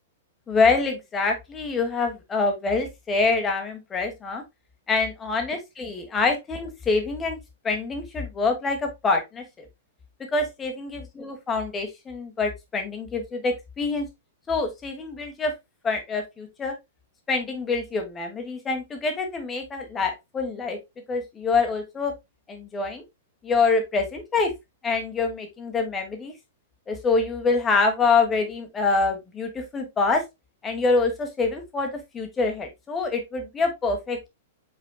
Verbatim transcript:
Well, exactly. You have uh, well said. I'm impressed, huh? And honestly, I think saving and spending should work like a partnership because saving gives you a foundation, but spending gives you the experience. So, saving builds your fu- uh, future, spending builds your memories, and together they make a li- full life because you are also enjoying your present life and you're making the memories. Uh, So, you will have a very uh, beautiful past and you're also saving for the future ahead, so it would be a perfect.